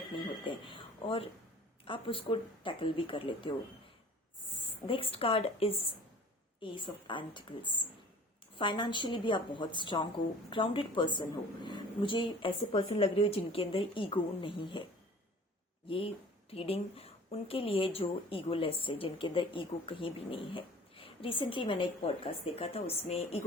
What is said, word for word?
नहीं होते और आप उसको टैकल भी कर लेते हो। Next card is S of pentacles. Financially भी आप बहुत स्ट्रांग हो, ग्राउंडेड पर्सन हो। मुझे ऐसे पर्सन लग रहे हो जिनके अंदर ईगो नहीं है। ये रीडिंग उनके लिए जो ईगोलेस है, जिनके अंदर ईगो कहीं भी नहीं है। रिसेंटली मैंने एक पॉडकास्ट देखा था, उसमें ईगो